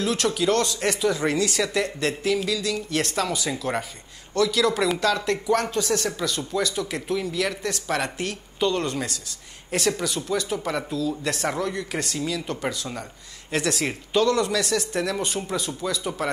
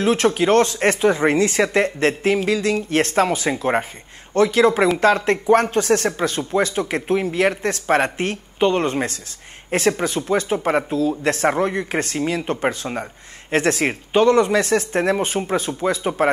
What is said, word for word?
Lucho Quiroz, esto es Reiníciate de Team Building y estamos en Coraje. Hoy quiero preguntarte cuánto es ese presupuesto que tú inviertes para ti todos los meses. Ese presupuesto para tu desarrollo y crecimiento personal. Es decir, todos los meses tenemos un presupuesto para